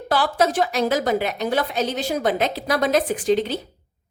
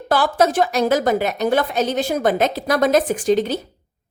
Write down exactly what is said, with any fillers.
Top तक जो angle बन रहा है, एंगल ऑफ एलिवेशन बन रहा है, कितना बन रहा है, सिक्सटी डिग्री।